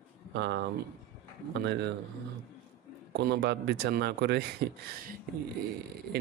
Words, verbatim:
মানে কোনো বাদ বিচার না করে